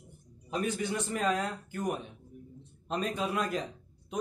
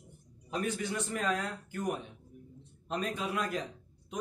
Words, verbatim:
हम इस बिजनेस में आए हैं, क्यों आए हैं, हमें करना क्या है।